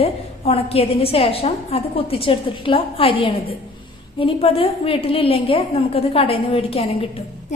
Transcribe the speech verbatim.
ഉണക്കിയതിന് ശേഷം അത് കുത്തിച്ചെടുത്തിട്ടുള്ള അരിയാണിത്. ഇനിയിപ്പോൾ അത് വീട്ടിലില്ലെങ്കിൽ നമുക്കത് കടയിൽ നിന്ന് മേടിക്കാനും കിട്ടും.